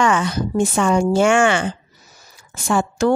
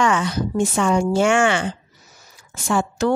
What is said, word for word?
Misalnya, satu